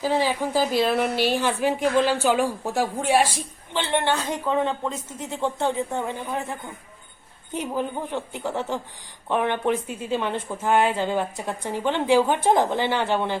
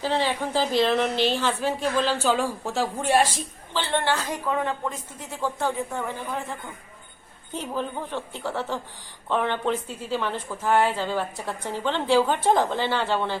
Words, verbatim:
কারণ এখন তো আর বেরোনোর নেই। হাজবেন্ডকে বললাম চলো কোথাও ঘুরে আসি, বললো না এই করোনা পরিস্থিতিতে কোথাও যেতে হবে না, ঘরে থাকো। কি বলবো, সত্যি কথা তো, করোনা পরিস্থিতিতে মানুষ কোথায় যাবে বাচ্চা কাচ্চা নিয়ে। বললাম দেওঘর চলো, বলে না যাবো না।